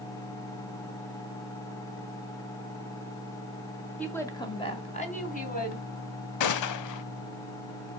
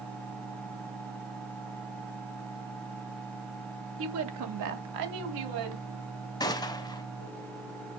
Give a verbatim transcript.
He would come back. I knew he would.